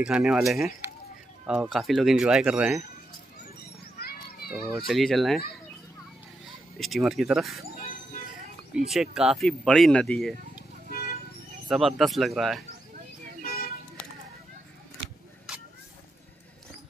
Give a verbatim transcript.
दिखाने वाले हैं और काफ़ी लोग एंजॉय कर रहे हैं। तो चलिए चल रहे हैं स्टीमर की तरफ। पीछे काफ़ी बड़ी नदी है, ज़बरदस्त लग रहा है।